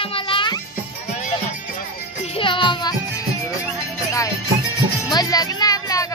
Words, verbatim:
मला मग लग्न